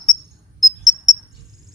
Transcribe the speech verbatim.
(no speech)